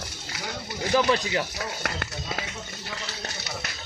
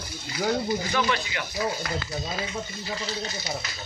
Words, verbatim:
तो बच गया।